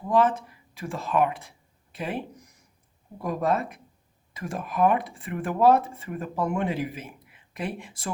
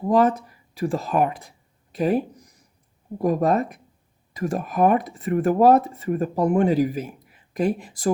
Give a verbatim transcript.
what? To the heart. Okay, go back to the heart through the what? Through the pulmonary vein. Okay, so